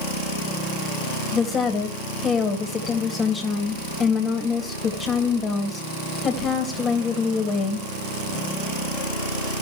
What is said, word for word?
The Sabbath, pale with September sunshine and monotonous with chiming bells, had passed languidly away.